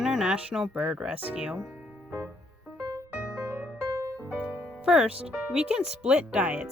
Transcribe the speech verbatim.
International Bird Rescue. First, we can split diets